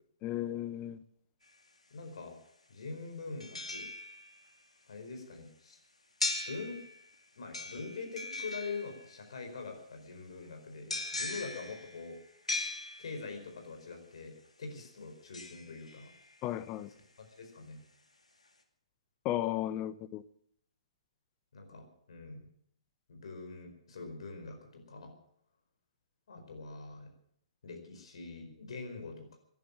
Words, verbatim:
えー、なんか人文学あれですかね、文まあ文系ってくくられるのって社会科学か人文学で、人文学はもっとこう経済とかとは違ってテキスト中心というか、はいはい、そういう感じですかね。ああ、なるほど。なんか、うん、文そういう文学とか、あとは歴史言語とか